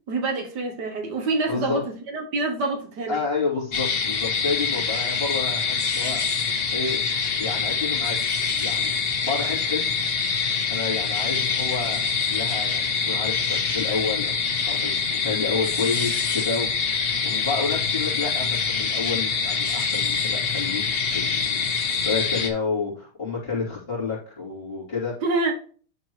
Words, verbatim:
وفي باد اكسبيرينس من الناحيه دي، وفي ناس ظبطت بالظبط. هنا وفي ناس ظبطت هنا. آه ايوه بالظبط بالظبط، هي دي النقطه. يعني برضه انا حاسس ان هو ايه، يعني اتفق معاك. يعني بعض الاحيان انا يعني عايز ان هو لها يعني تكون عارف الترتيب الاول، عارف الكتاب الاول كويس كده، وبقى وناس كتير لا بس من الاول يعني احسن من كده، خليك في الطريقه التانيه وامك هي اللي تختار لك وكده.